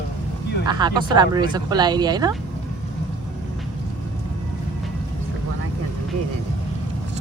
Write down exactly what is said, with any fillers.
आहा कस्तो राम्रो रहेछ खोला एरिया हैन